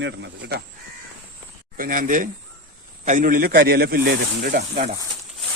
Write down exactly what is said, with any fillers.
ഇടുന്നത് കേട്ടോ. അപ്പൊ ഞാൻ അതിൻ്റെ ഉള്ളിൽ കരിയില ഫില്ല് ചെയ്തിട്ടുണ്ട് കേട്ടോ. ഇതാണ്ടോ